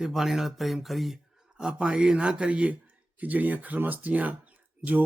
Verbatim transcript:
ਤੇ ਬਾਣੇ ਨਾਲ ਪ੍ਰੇਮ ਕਰੀਏ। ਆਪਾਂ ਇਹ ਨਾ ਕਰੀਏ ਕਿ ਜਿਹੜੀਆਂ ਖਰਮਸਤੀਆਂ ਜੋ